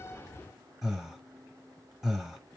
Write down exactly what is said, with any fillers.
Uh, uh.